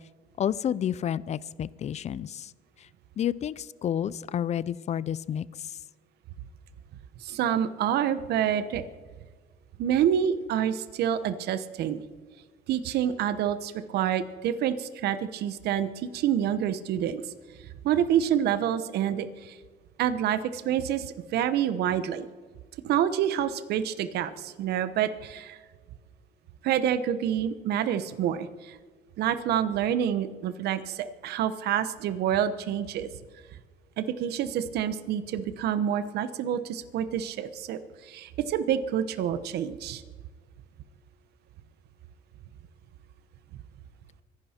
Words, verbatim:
also different expectations. Do you think schools are ready for this mix? Some are, but many are still adjusting. Teaching adults require different strategies than teaching younger students. Motivation levels and, and life experiences vary widely. Technology helps bridge the gaps, you know, but pedagogy matters more. Lifelong learning reflects how fast the world changes. Education systems need to become more flexible to support this shift. So it's a big cultural change.